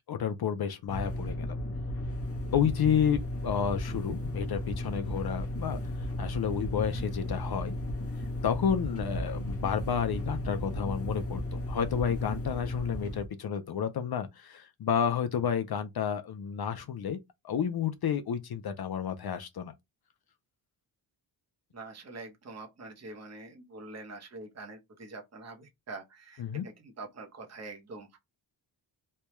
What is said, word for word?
ওটার উপর বেশ মায়া পড়ে গেল। ওই যে আ শুরু মেয়েটার পিছনে ঘোরা বা আসলে ওই বয়সে যেটা হয়, তখন অ্যা বারবার এই গানটার কথা আমার মনে পড়ত। হয়তোবা এই গানটা না শুনলে মেয়েটার পিছনে দৌড়াতাম না বা হয়তোবা এই গানটা উম না শুনলে ওই মুহূর্তে ওই চিন্তাটা আমার মাথায় আসতো না। না আসলে একদম আপনার যে মানে বললেন আসলে এই গানের প্রতি যে আপনার আবেগটা, হু, হু। এটা কিন্তু আপনার কথায় একদম